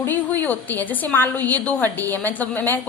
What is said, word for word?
जुड़ी हुई होती है। जैसे मान लो ये दो हड्डी है, मतलब मैं